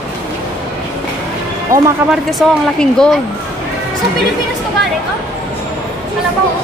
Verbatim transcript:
Oh, mga kamartes, oh, ang laking gold. Sa Pilipinas to galing, oh? Kalabaw.